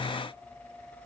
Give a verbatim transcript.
(no speech)